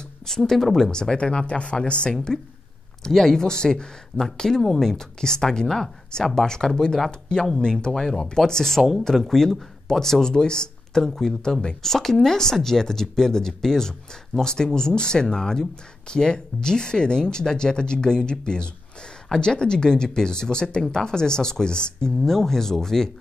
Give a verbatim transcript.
isso não tem problema, você vai treinar até a falha sempre. E aí você, naquele momento que estagnar, você abaixa o carboidrato e aumenta o aeróbio. Pode ser só um, tranquilo, pode ser os dois, tranquilo também. Só que nessa dieta de perda de peso, nós temos um cenário que é diferente da dieta de ganho de peso. A dieta de ganho de peso, se você tentar fazer essas coisas e não resolver,